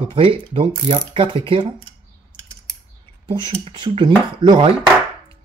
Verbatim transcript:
peu près. Donc il y a quatre équerres pour soutenir le rail.